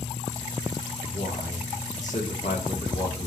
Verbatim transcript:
Why, said the five-legged walker,